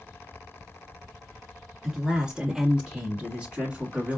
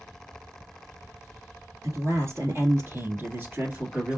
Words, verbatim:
At last an end came to this dreadful guerrilla